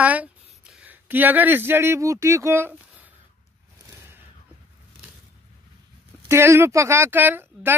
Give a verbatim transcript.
है कि अगर इस जड़ी बूटी को तेल में पकाकर